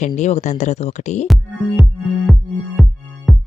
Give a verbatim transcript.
అండి, ఒకదాని తర్వాత ఒకటి.